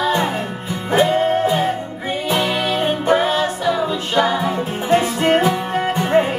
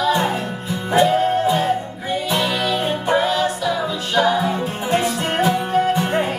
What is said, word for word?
(no speech)